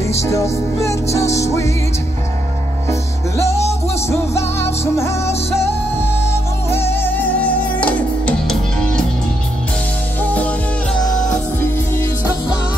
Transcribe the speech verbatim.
Taste of bittersweet. Love will survive somehow, some way. When love feeds the fire.